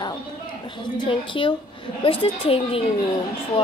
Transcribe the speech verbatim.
Thank you. Where's the changing room for